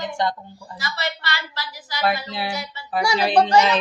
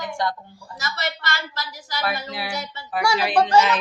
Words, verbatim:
sa akong partner, partner in life.